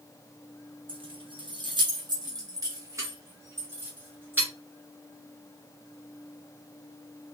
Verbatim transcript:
(no speech)